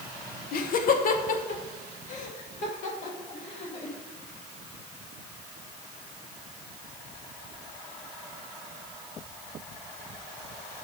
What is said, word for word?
(no speech)